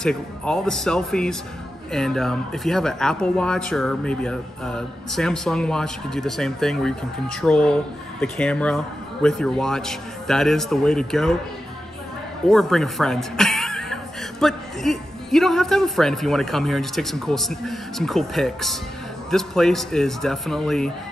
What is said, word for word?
Take all the selfies, and um, if you have an Apple Watch or maybe a, a Samsung watch, you can do the same thing where you can control the camera with your watch. That is the way to go. Or bring a friend. But it, you don't have to have a friend if you want to come here and just take some cool some cool pics. This place is definitely